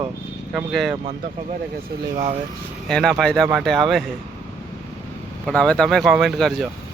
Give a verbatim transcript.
કેમ કે મને તો ખબર છે કે શું લેવા આવે, એના ફાયદા માટે આવે છે. પણ હવે તમે કોમેન્ટ કરજો.